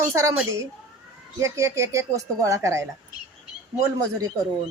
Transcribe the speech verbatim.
संसारामध्ये एक एक एक एक वस्तू गोळा करायला, मोलमजुरी करून